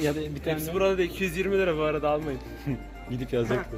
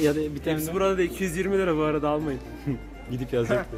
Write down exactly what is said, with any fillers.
Ya da bir tane... Hepsi burada da iki yüz yirmi lira bu arada, almayın. Gidip yazacaktı.